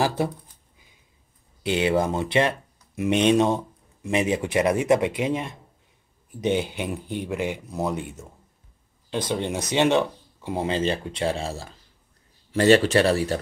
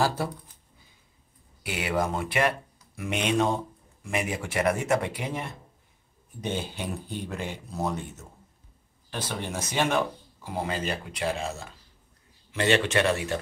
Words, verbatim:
y vamos a echar menos media cucharadita pequeña de jengibre molido. Eso viene siendo como media cucharada, media cucharadita.